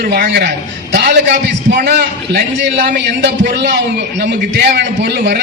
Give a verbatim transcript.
வாங்குறாரு. தாலுகா ஆபீஸ் போனா லஞ்சம் இல்லாம எந்த பொருளும் அவங்க நமக்கு தேவையான பொருள் வர